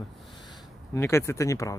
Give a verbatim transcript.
Мне кажется, это неправда.